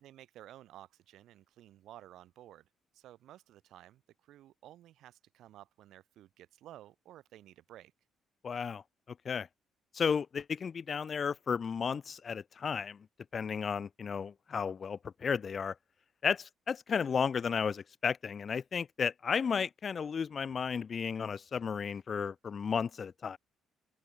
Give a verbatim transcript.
They make their own oxygen and clean water on board, so most of the time, the crew only has to come up when their food gets low or if they need a break. Wow. Okay. So they can be down there for months at a time, depending on you know how well prepared they are. That's that's kind of longer than I was expecting, and I think that I might kind of lose my mind being on a submarine for for months at a time.